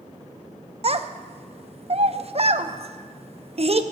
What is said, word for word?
Oh,